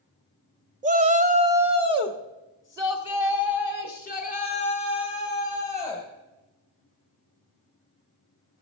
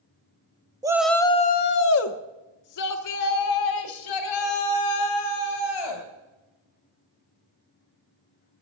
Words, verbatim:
Woo! Sophie Sugar!